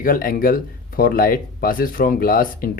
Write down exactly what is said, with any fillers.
angle for light passes from glass into